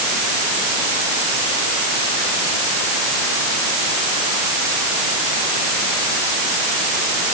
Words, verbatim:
(no speech)